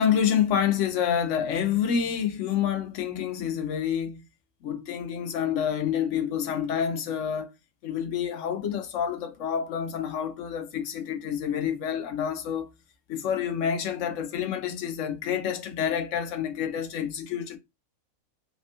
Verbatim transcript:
conclusion points is uh, the every human thinkings is a very good thinkings, and uh, Indian people sometimes uh, it will be how to the solve the problems and how to the fix it. It is a very well, and also before you mentioned that the film industry is the greatest directors and the greatest execution